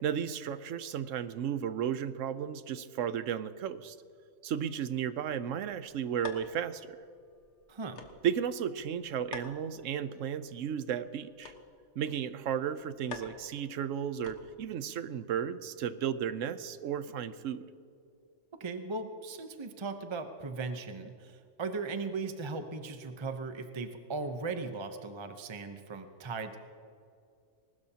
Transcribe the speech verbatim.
Now, these structures sometimes move erosion problems just farther down the coast, so beaches nearby might actually wear away faster. Huh. They can also change how animals and plants use that beach, making it harder for things like sea turtles or even certain birds to build their nests or find food. Okay, well, since we've talked about prevention, are there any ways to help beaches recover if they've already lost a lot of sand from tide?